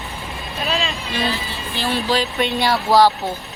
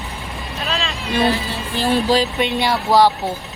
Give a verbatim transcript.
Tara na. Yung, yung boyfriend niya, gwapo.